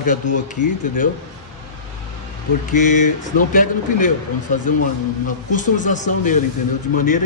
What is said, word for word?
navegador aqui, entendeu? Porque senão pega no pneu. Vamos fazer uma, uma customização nele, entendeu? De maneira